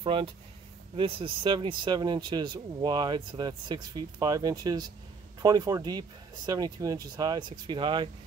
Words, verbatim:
front. This is seventy-seven inches wide, so that's six feet five inches. twenty-four deep, seventy-two inches high, six feet high.